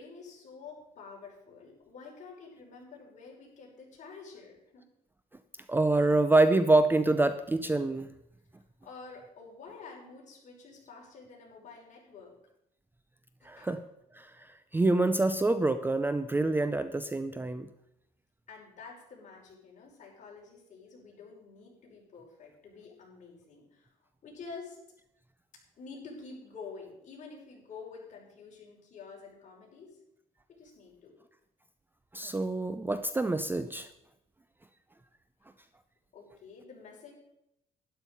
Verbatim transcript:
Brain is so powerful. Why can't it remember where we kept the charger? Or why we walked into that kitchen. Or why our mood switches faster than a mobile network? Humans are so broken and brilliant at the same time. And that's the magic, you know. Psychology says we don't need to be perfect to be amazing. We just need to keep going. Even if we go with confusion, chaos, and comedies, we just need to. So, what's the message? Okay, the message